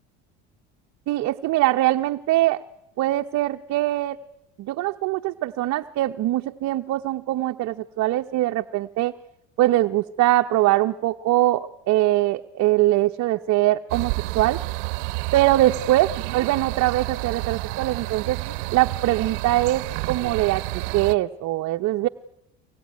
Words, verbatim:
Sí, es que mira, realmente puede ser que yo conozco muchas personas que mucho tiempo son como heterosexuales y de repente pues les gusta probar un poco eh, el hecho de ser homosexual, pero después vuelven otra vez a ser heterosexuales. Entonces la pregunta es como de aquí qué es, o es lesbiana